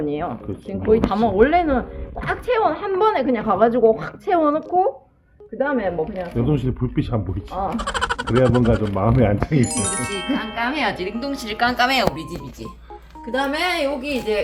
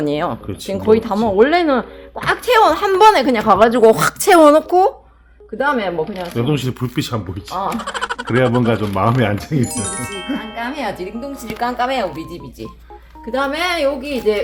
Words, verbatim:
아니에요. 지금 거의 다 먹어. 원래는 꽉 채워 한 번에 그냥 가가지고 확 채워놓고 그 다음에 뭐 그냥 냉동실 불빛이 안 보이지. 어. 그래야 뭔가 좀 마음의 안정이 있어. 그렇지. 깜깜해야지. 냉동실 깜깜해야 우리 집이지. 그 다음에 여기 이제